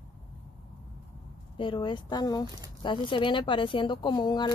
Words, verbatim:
Pero esta no, casi se viene pareciendo como un alambre.